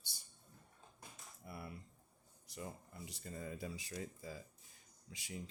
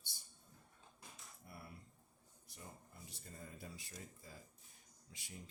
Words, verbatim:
Um, so I'm just going to demonstrate that machine